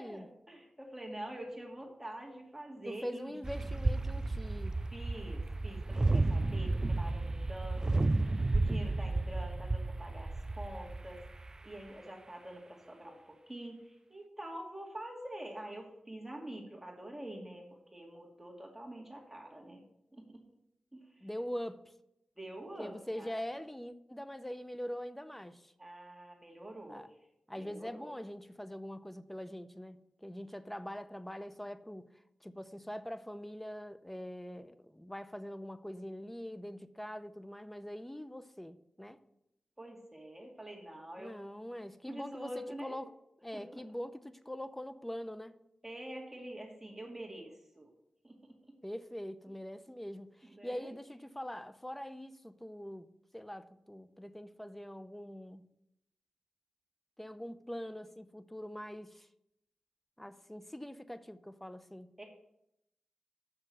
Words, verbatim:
Eu falei, não, eu tinha vontade de fazer. Tu fez um investimento em ti. Fiz, fiz. Eu fiquei saber, tô trabalhando mudando, o dinheiro tá entrando, tá dando pra pagar as contas, e aí já tá dando pra sobrar um pouquinho, então eu vou fazer. Aí eu fiz a micro, adorei, né? Porque mudou totalmente a cara, né? Deu up. Deu up. Porque você cara. já é linda, mas aí melhorou ainda mais. Ah, melhorou. Ah. Às vezes é bom a gente fazer alguma coisa pela gente, né? Que a gente já trabalha, trabalha e só é pro, tipo assim, só é pra família, é, vai fazendo alguma coisinha ali, dentro de casa e tudo mais, mas aí você, né? Pois é, falei, não, eu... Não, mas que bom que você te né? colocou, é, que bom que tu te colocou no plano, né? É aquele, assim, eu mereço. Perfeito, merece mesmo. É. E aí, deixa eu te falar, fora isso, tu, sei lá, tu, tu pretende fazer algum... Tem algum plano, assim, futuro mais, assim, significativo, que eu falo assim? É.